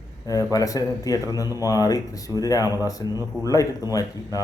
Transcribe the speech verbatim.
പല തിയേറ്ററിൽ നിന്ന് മാറി തൃശ്ശൂർ രാമദാസിൽ നിന്ന് ഫുള്ളായിട്ട് എടുത്ത് മാറ്റി